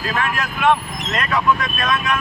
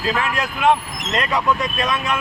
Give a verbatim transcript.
Demand చేస్తున్నాం. లేకపోతే తెలంగాణ